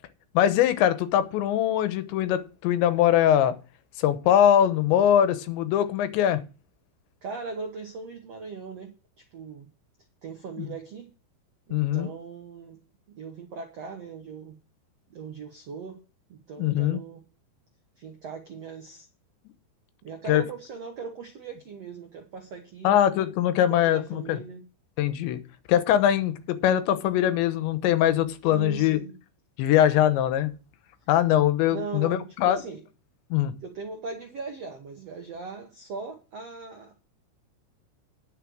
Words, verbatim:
Mas e aí, cara, tu tá por onde? Tu ainda, tu ainda mora em São Paulo? Não mora? Se mudou? Como é que é? Cara, agora eu tô em São Luís do Maranhão, né? Tipo, tenho família aqui, Uhum, então eu vim pra cá, né? Onde eu, onde eu sou. Então eu uhum. quero fincar aqui minhas, minha carreira Quer- profissional, eu quero construir aqui mesmo. Eu quero passar aqui Ah, tu, tu não quer longe da mais, tu não quer, família. entendi. Tu quer ficar na, em- perto da tua família mesmo, não tem mais outros planos Isso. de, de viajar não, né? Ah, não, o meu, Não, no não. meu Tipo caso, assim, hum, eu tenho vontade de viajar, mas viajar só a,